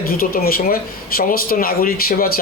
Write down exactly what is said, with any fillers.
দ্রুততম সময় সমস্ত নাগরিক সেবা